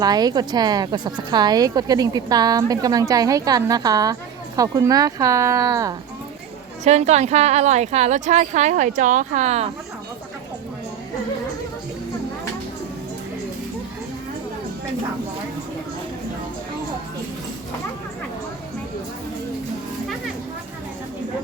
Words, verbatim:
ไลค์กดแชร์กด ซับสไครบ์ กดกระดิ่งติดตามเป็นกำลังใจให้กันนะคะขอบคุณมากค่ะเชิญก่อนค่ะอร่อยค่ะรสชาติคล้ายหอยจ้อค่ะเป็นสามร้อย